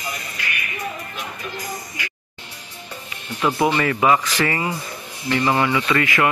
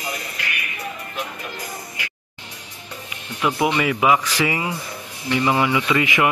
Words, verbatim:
Ito po may boxing, may mga nutrition.